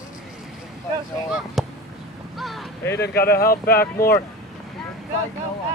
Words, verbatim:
Aiden, gotta help back more. Go, go, go.